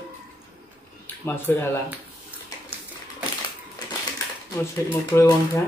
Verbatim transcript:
มาช่วยอะไรมาช่วยมาช่วยวันแค่